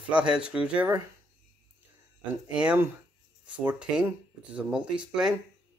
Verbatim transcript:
flathead screwdriver, an M fourteen, which is a multi-spline,